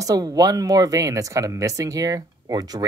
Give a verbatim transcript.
Also, one more vein that's kind of missing here, or drained.